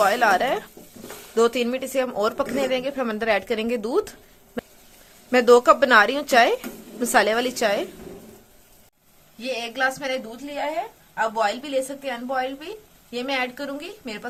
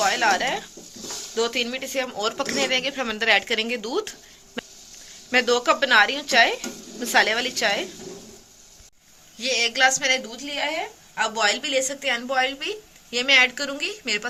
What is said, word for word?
Oil आ रहा है, दो तीन मिनट इसे हम और पकने देंगे, फिर हम अंदर ऐड करेंगे दूध। मैं दो कप बना रही हूँ चाय, मसाले वाली चाय। ये एक गिलास मैंने दूध लिया है, आप बॉयल भी ले सकते हैं, अनबॉयल भी। ये मैं ऐड करूंगी, मेरे पास